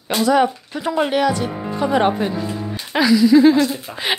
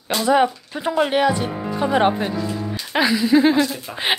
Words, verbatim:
영서야 표정 관리해야지. 카메라 앞에 있는데. 맛있겠다.